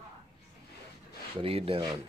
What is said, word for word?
What are you doing?